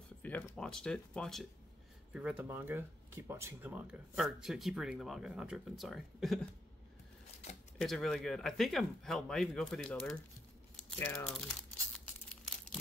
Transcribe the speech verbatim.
If you haven't watched it, watch it. If you read the manga, keep watching the manga. Or keep reading the manga. I'm tripping, sorry. It's a really good. I think I'm hell might even go for these other um